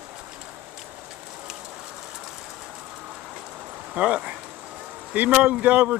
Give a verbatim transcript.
All right, he moved over